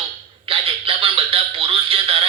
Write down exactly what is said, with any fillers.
આ જેટલા પણ બધા પુરુષ છે તારા